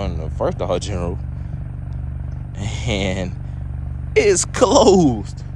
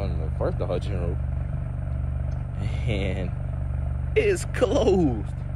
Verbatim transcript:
on the first Dollar General, and it's closed.